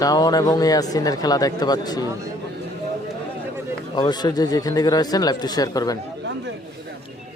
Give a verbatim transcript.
Town এবং ইয়াসিনের খেলা দেখতে পাচ্ছি। অবশ্যই যে যেখান থেকে রয়েছেন লাইভটি শেয়ার করবেন।